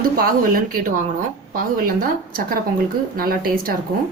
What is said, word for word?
வந்து பாகு வெல்லம்னு கேட்டு வாங்கணும். பாகு வெல்லம் தான் சக்கரை பொங்கலுக்கு நல்லா டேஸ்ட்டாக இருக்கும்.